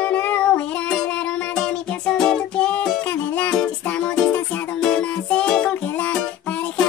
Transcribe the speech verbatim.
No, era el aroma de mi piel sobre tu piel, canela. Si estamos distanciados me hace congelar.